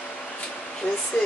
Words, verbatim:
Esse